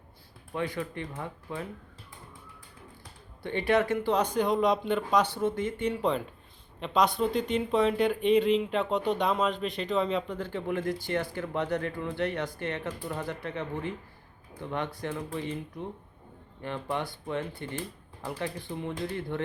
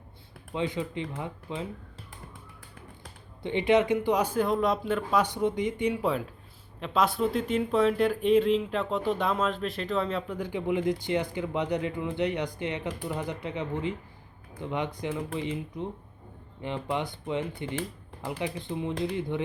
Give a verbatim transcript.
পঁয়ষট্টি ভাগ পয়েন্ট। তো এটার কিন্তু আছে হলো আপনার পাঁচ রতি তিন পয়েন্ট। পাঁচ রতি তিন পয়েন্টের এই রিংটা কত দাম আসবে সেটাও আমি আপনাদেরকে বলে দিচ্ছি আজকের বাজার রেট অনুযায়ী। আজকে একাত্তর হাজার টাকা ভরি, তো ভাগ ছিয়ানব্বই ইন্টু পাঁচ পয়েন্ট থ্রি, হালকা কিছু মজুরি ধরে